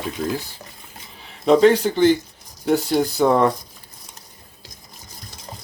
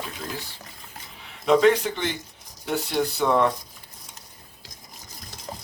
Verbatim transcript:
degrees. Now basically this is uh,